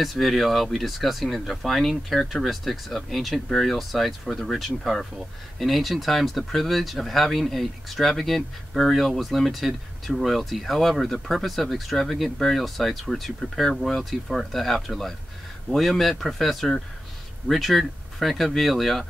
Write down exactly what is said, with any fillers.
In this video, I will be discussing the defining characteristics of ancient burial sites for the rich and powerful. In ancient times, the privilege of having an extravagant burial was limited to royalty. However, the purpose of extravagant burial sites were to prepare royalty for the afterlife. Willamette professor Richard Francavilla